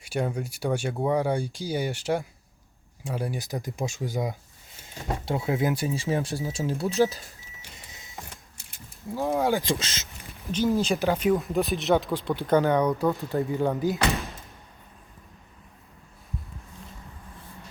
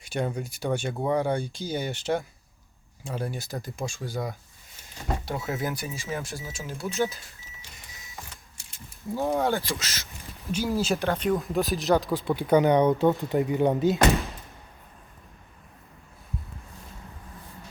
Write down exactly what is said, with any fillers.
Chciałem wylicytować Jaguara i Kiję jeszcze, ale niestety poszły za trochę więcej niż miałem przeznaczony budżet. No ale cóż, Jimny się trafił, dosyć rzadko spotykane auto tutaj w Irlandii.